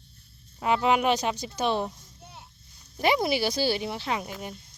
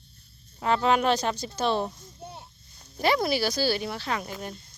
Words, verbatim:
ปลาประมาณร้อยสามสิบโตได้พวกนี้ก็ซื้อที่มาขังเองเลย